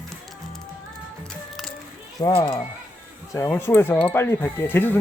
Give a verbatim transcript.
좋아. 자, 오늘 수고해서 빨리 뵐게. 제주도